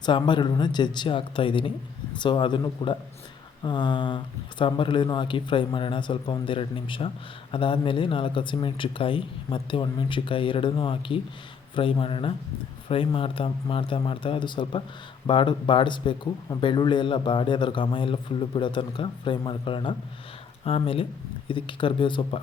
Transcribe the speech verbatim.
ಸಾಂಬಾರಲ್ಲೂ ಜಜ್ಜಿ ಹಾಕ್ತಾಯಿದ್ದೀನಿ. ಸೊ ಅದನ್ನು ಕೂಡ ಸಾಂಬಾರಲ್ಲೂ ಹಾಕಿ ಫ್ರೈ ಮಾಡೋಣ ಸ್ವಲ್ಪ ಒಂದೆರಡು ನಿಮಿಷ. ಅದಾದಮೇಲೆ ನಾಲ್ಕು ಹಸಿಮೆಣ್ಸಿಕಾಯಿ ಮತ್ತು ಒಣಮೆಣ್ಸಿಕಾಯಿ ಎರಡನ್ನೂ ಹಾಕಿ ಫ್ರೈ ಮಾಡೋಣ. ಫ್ರೈ ಮಾಡ್ತಾ ಮಾಡ್ತಾ ಮಾಡ್ತಾ ಅದು ಸ್ವಲ್ಪ ಬಾಡು ಬಾಡಿಸ್ಬೇಕು. ಬೆಳ್ಳುಳ್ಳಿ ಎಲ್ಲ ಬಾಡಿ ಅದರ ಘಮ ಎಲ್ಲ ಫುಲ್ಲು ಬಿಡೋ ತನಕ ಫ್ರೈ ಮಾಡ್ಕೊಳ್ಳೋಣ. ಆಮೇಲೆ ಇದಕ್ಕೆ ಕರಿಬೇವು ಸೊಪ್ಪು